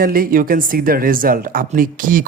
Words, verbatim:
you can see the result. আপনি কি